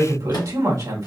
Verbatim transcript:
If you put too much emphasis